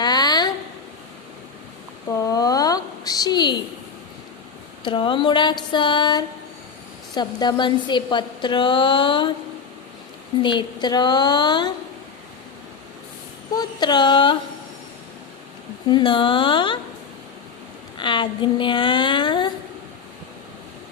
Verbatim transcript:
પક્ષી. ત્ર મૂળાક્ષર. શબ્દ બનશે પત્ર, નેત્ર, પુત્ર. જ્ઞ આજ્ઞા,